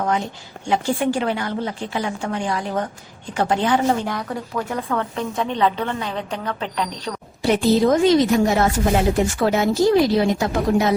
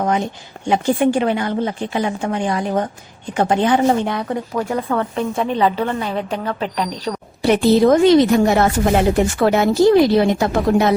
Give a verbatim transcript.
కావాలి. లక్కీ సంఖ్య ఇరవై నాలుగు, లక్కీ కలర్తో మరి ఆలివ్. ఇక పరిహారంలో వినాయకునికి పూజలు సమర్పించండి, లడ్డూలను నైవేద్యంగా పెట్టండి. ప్రతిరోజు ఈ విధంగా రాశి ఫలాలు తెలుసుకోవడానికి వీడియోని తప్పకుండా